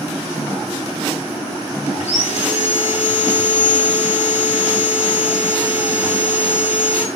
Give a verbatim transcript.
(no speech)